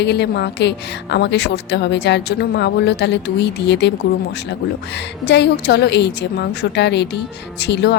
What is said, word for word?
গেলে মাকে আমাকে সরতে হবে, যার জন্য মা বললো তাহলে তুই দিয়ে দে গুঁড়ো মশলাগুলো। যাই হোক চলো, এই যে মাংসটা রেডি ছিল